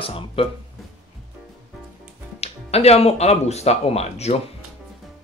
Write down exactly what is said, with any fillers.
Samp. Andiamo alla busta omaggio.